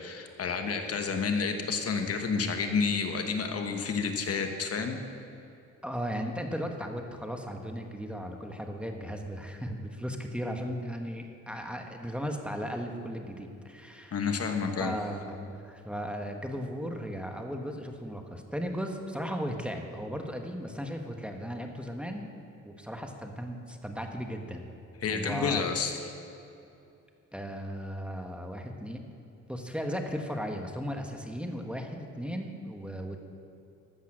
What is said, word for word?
العاب لعبتها زمان لقيت اصلا الجرافيك مش عاجبني وقديمه قوي وفي جليتشات، فاهم؟ اه يعني انت انت دلوقتي اتعودت خلاص على الدنيا الجديده وعلى كل حاجه، وجايب جهاز ب- بفلوس كتير عشان يعني ع- ع- انغمست على الاقل في كل الجديد. انا فاهمك ف اه. ف جاد اوف وور هي اول جزء شفته ملخص، تاني جزء بصراحه هو يتلعب، هو برضو قديم بس انا شايفه يتلعب، ده انا لعبته زمان وبصراحه استمتعت استمتعت بيه جدا. هي هو كام جزء اصلا؟ آه واحد اتنين، بص في اجزاء كتير فرعيه بس هم الاساسيين واحد اتنين و-